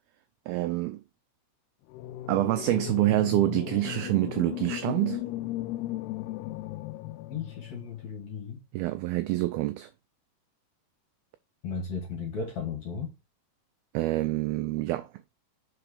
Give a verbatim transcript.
Ähm, aber was denkst du, woher so die griechische Mythologie stammt? Griechische Mythologie. Ja, woher die so kommt? Meinst du jetzt mit den Göttern und so? Ähm, ja.